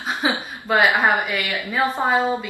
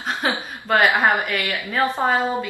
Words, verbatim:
but I have a nail file